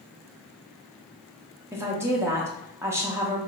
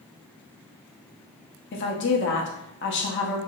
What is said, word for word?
If I do that, I shall have a